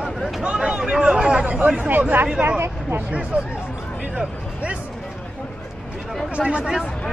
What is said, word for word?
Und du hast ja recht. This? This?